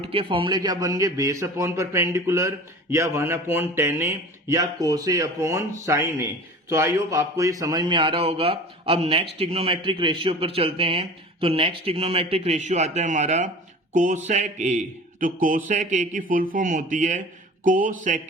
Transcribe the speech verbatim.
के फॉर्मूले क्या बन गए, बेस अपॉन परपेंडिकुलर या वन अपॉन टेन ए या कोस ए अपॉन साइन ए। तो आई होप आपको ये समझ में आ रहा होगा। अब नेक्स्ट ट्रिग्नोमेट्रिक रेशियो पर चलते हैं। तो नेक्स्ट ट्रिग्नोमेट्रिक रेशियो आता है हमारा कोसेक ए। तो कोसेक ए की फुल फॉर्म होती है कोसेक